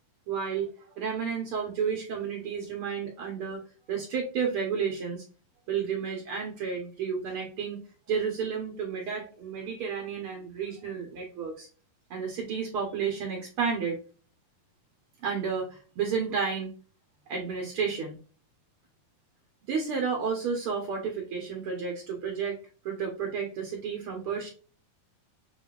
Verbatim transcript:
while remnants of Jewish communities remained under restrictive regulations. Pilgrimage and trade grew, connecting Jerusalem to Meda- Mediterranean and regional networks, and the city's population expanded under Byzantine administration. This era also saw fortification projects to project, to protect the city from Pers-